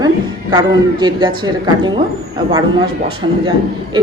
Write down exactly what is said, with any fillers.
কারণ জেট গাছের কাটিংও বারো মাস বসানো যায়।